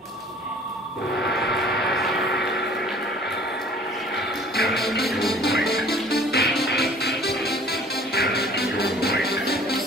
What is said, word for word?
Test your light.